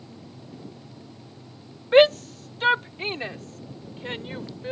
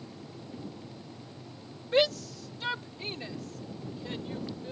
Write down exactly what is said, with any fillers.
Mister Penis, can you